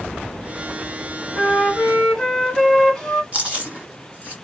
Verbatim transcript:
(no speech)